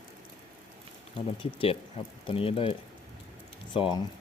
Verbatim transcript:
วันที่เจ็ดครับตอนนี้ได้สอง